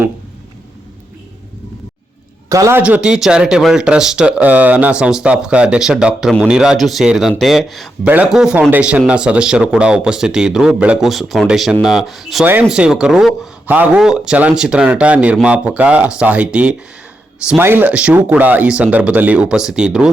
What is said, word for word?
ಕಲಾಜ್ಯೋತಿ charitable trust ನ ಸಂಸ್ಥಾಪಕ ಅಧ್ಯಕ್ಷ ಡಾಕ್ಟರ್ ಮುನಿರಾಜು ಸೇರಿದಂತೆ ಬೆಳಕು ಫೌಂಡೇಶನ್ನ ಸದಸ್ಯರು ಕೂಡ ಉಪಸ್ಥಿತಿ ಇದ್ದರು. ಬೆಳಕು ಫೌಂಡೇಶನ್ನ ಸ್ವಯಂ ಸೇವಕರು ಹಾಗೂ ಚಲನಚಿತ್ರ ನಟ, ನಿರ್ಮಾಪಕ, ಸಾಹಿತಿ ಸ್ಮೈಲ್ ಶಿವ್ ಕೂಡ ಈ ಸಂದರ್ಭದಲ್ಲಿ ಉಪಸ್ಥಿತಿ ಇದ್ದರು.